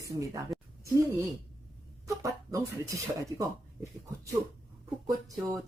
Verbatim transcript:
있습니다. 지인이 텃밭 농사를 지셔가지고 이렇게 고추, 풋고추,